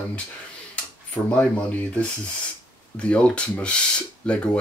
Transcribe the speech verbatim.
And for my money, this is the ultimate Lego